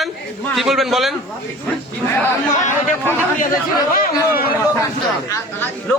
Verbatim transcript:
কি বলবেন বলেন।